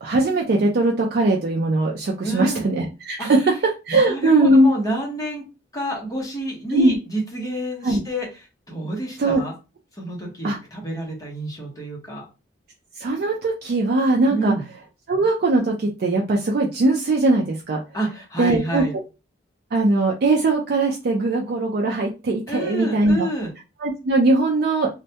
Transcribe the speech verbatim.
初めてレトルトカレーというものを食しましたうん。ね。なるほど、うん。もう何年か越しうん。に実現はい。して、どうでしそう。た？その時あ。食べられた印象というか。その時はなんか、うん。小学校の時ってやっぱりすごい純粋じゃないですか。あ、はいで、なんか、はい。あの、映像からして具がゴロゴロ入っていうてみたいなうんうん。感じの日本の